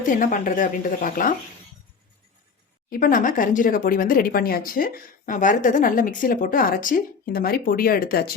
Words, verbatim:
என்ன பண்ணுறது அப்படின்றத பார்க்கலாம். இப்போ நம்ம கரிஞ்சீரக பொடி வந்து ரெடி பண்ணியாச்சு. வறுத்ததை நல்ல மிக்சியில் போட்டு அரைச்சி இந்த மாதிரி பொடியாக எடுத்தாச்சு.